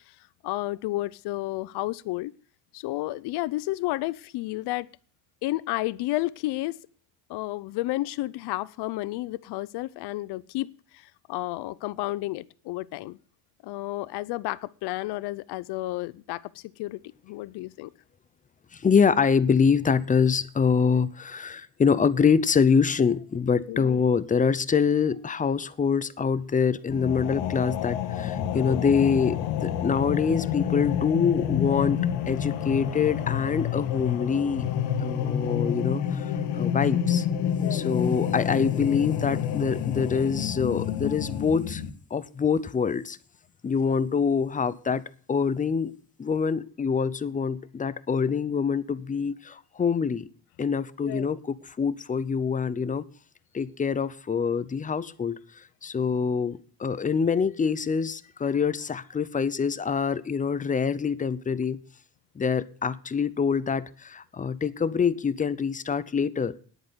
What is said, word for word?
uh, towards the household. So yeah, this is what I feel, that in ideal case, uh, women should have her money with herself and uh, keep uh, compounding it over time, uh, as a backup plan, or as, as a backup security. What do you think? Yeah, I believe that is, uh, you know, a great solution. But Mhm. uh, there are still households out there in the middle class that, you know, they th- nowadays people do want educated and a homely, uh, you know, uh, wives. So I, I believe that there there is uh, there is both of both worlds. You want to have that earning woman, you also want that earning woman to be homely enough to, you Right. know, cook food for you and, you know, take care of uh, the household. So uh, in many cases career sacrifices are, you know, rarely temporary. They're actually told that uh, take a break, you can restart later.